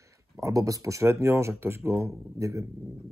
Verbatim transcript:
albo bezpośrednio, że ktoś go, nie wiem,